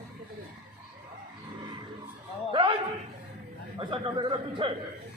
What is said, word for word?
ऐसा करने के पीछे